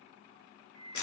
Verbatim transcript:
(no speech)